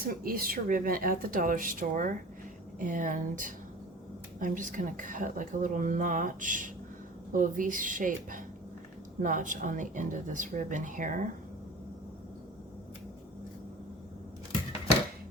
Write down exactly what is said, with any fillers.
Some Easter ribbon at the dollar store, and I'm just going to cut like a little notch, a little V-shape notch on the end of this ribbon here.